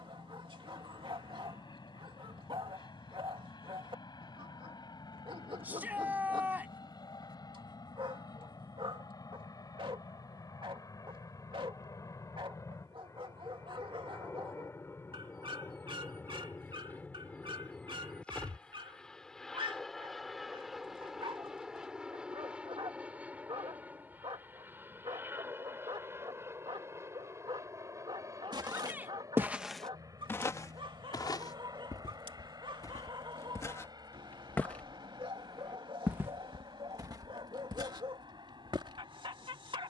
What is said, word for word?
Shit!